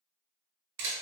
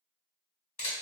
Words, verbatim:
(no speech)